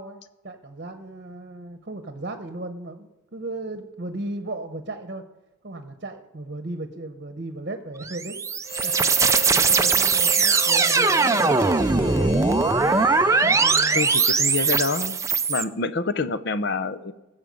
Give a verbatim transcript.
chạy cảm giác không có cảm giác gì luôn, mà cứ vừa đi bộ vừa chạy thôi, không hẳn là chạy mà vừa đi vừa vừa đi vừa lết về về đích. Thì cái tham gia cái đó mà mình có cái trường hợp nào mà